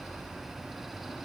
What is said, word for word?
(no speech)